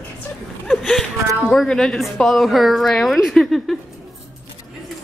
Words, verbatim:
We're gonna just follow her around.